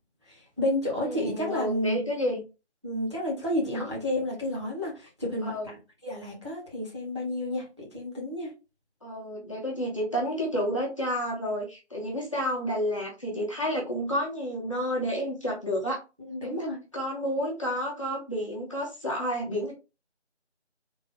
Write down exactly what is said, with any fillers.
Bên chỗ chị chắc Ừm, là, ừ, cái cái gì? ừm, chắc là có gì chị Ừm. hỏi cho em là cái gói mà chụp hình ngoại Ờ. cảnh mà đi Đà Lạt á thì xem bao nhiêu nha, để cho em tính nha. Ừ, để có gì chị tính cái vụ đó cho, rồi tại vì biết sao hông? Đà Lạt thì chị thấy là cũng có nhiều nơi để em chụp được á, Ừm, đúng cũng thích rồi. có núi, có có biển, có s à, biển